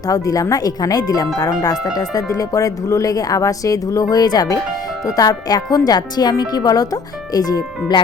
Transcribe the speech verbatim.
কোথাও দিলাম না, এখানেই দিলাম, কারণ রাস্তা টাস্তা দিলে পরে ধুলো লেগে আবার সেই ধুলো হয়ে যাবে। তো তার এখন যাচ্ছি আমি কি বলো তো, এই যে ব্ল্যাক